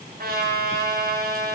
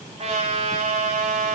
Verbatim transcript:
(no speech)